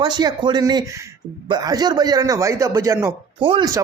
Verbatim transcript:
પછી આ ખોળની હાજર બજાર અને વાયદા બજારનો ફૂલ